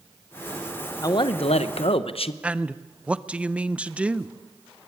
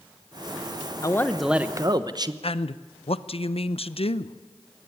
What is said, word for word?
I wanted to let it go, but she... And what do you mean to do?